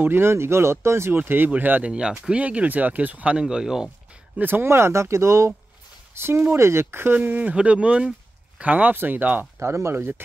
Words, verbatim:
우리는 이걸 어떤 식으로 대입을 해야 되느냐, 그 얘기를 제가 계속 하는 거예요. 근데 정말 안타깝게도 식물의 이제 큰 흐름은 강압성이다. 다른 말로 이제